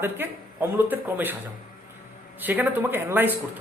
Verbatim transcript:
তাদেরকে অম্লত্বের ক্রমে সাজাও। সেখানে তোমাকে অ্যানালাইজ করতে